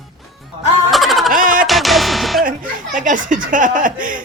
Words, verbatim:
Ah! Ah! Taga si John! Taga si John!